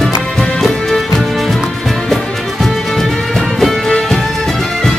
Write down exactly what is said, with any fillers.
(no speech)